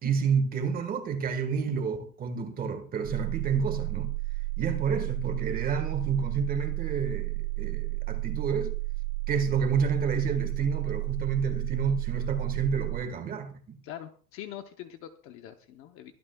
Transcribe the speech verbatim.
y sin que uno note que hay un hilo conductor, pero se repiten cosas, ¿no? Y es por eso, es porque heredamos subconscientemente eh, actitudes, que es lo que mucha gente le dice el destino, pero justamente el destino, si uno está consciente, lo puede cambiar. Claro, sí, no, sí te entiendo a totalidad, sí, ¿no? Evi-